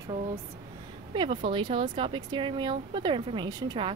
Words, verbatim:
controls. We have a fully telescopic steering wheel with our information track.